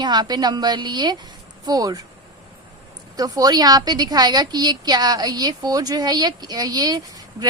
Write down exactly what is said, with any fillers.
यहाँ पे नंबर लिए फोर, तो फोर यहाँ पे दिखाएगा कि ये क्या, ये फोर जो है ये ये